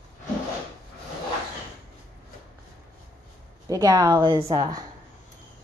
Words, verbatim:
Big Al is uh,